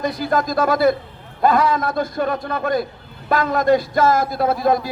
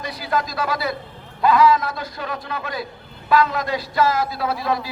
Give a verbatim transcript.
বাংলাদেশী জাতীয়তাবাদের মহান আদর্শ রচনা করে বাংলাদেশ জাতীয়তাবাদী দল